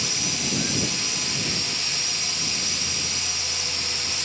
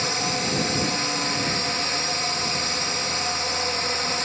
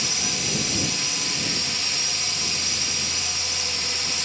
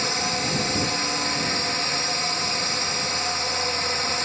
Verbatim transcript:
(no speech)